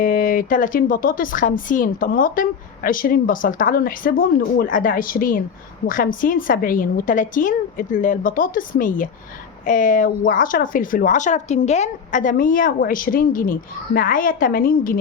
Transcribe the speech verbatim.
تلاتين بطاطس، خمسين طماطم، عشرين بصل. تعالوا نحسبهم نقول أدا عشرين وخمسين سبعين وتلاتين البطاطس مية، آه وعشرة فلفل وعشرة بتنجان، أدا مية وعشرين جنيه. معايا تمانين جنيه.